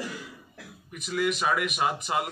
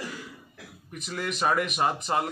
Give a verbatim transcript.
पिछले साढ़े सात साल